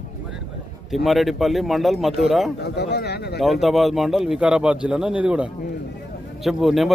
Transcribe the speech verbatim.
తిమ్మారెడ్డిపల్లి మండల్ మధుర, దౌలతాబాద్ మండల్, వికారాబాద్ జిల్లానా నీది కూడా? చెప్పు నెంబర్.